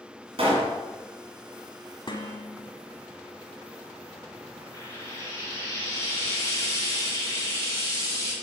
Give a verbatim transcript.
(no speech)